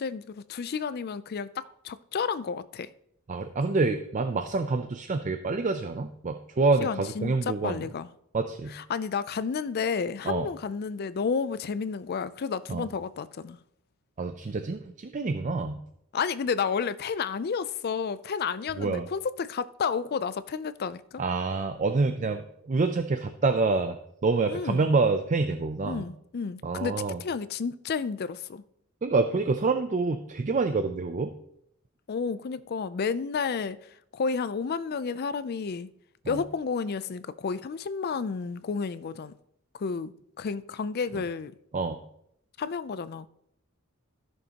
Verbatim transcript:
네, 두 시간이면 그냥 딱 적절한 것 같아. 아, 그래? 아, 근데 막, 막상 가면 또 시간 되게 빨리 가지 않아? 막 좋아하는 시간 가수 공연 진짜 보고 빨리 하면. 가. 맞지? 아니, 나 갔는데, 한 번 어, 갔는데 너무 재밌는 거야. 그래서 나 두 번 더 어. 갔다 왔잖아. 아, 너 진짜 찐, 찐팬이구나. 아니, 근데 나 원래 팬 아니었어. 팬 아니었는데 뭐야? 콘서트 갔다 오고 나서 팬 됐다니까? 아, 어느 그냥 우연찮게 갔다가 너무 약간 응, 감명받아서 팬이 된 거구나. 응, 응. 근데 아, 티켓팅하기 진짜 힘들었어. 그러니까 보니까 사람도 되게 많이 가던데, 그거? 어, 그니까 맨날 거의 한 오만 명의 사람이 여섯 어, 번 공연이었으니까 거의 삼십만 공연인 거잖아. 그 관- 관객을 어. 참여한 거잖아.